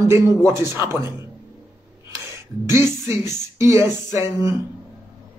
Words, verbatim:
Then what is happening? This is E S N